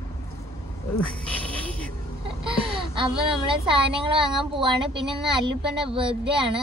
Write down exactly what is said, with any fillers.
അപ്പൊ നമ്മള് സാധനങ്ങൾ വാങ്ങാൻ പോവാണ്. പിന്നെ ഇന്ന് അല്ലുപ്പന്റെ ബർത്ത്ഡേ ആണ്.